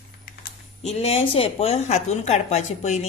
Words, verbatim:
इल्लेशें पळय हातून काडपाचें पयलीं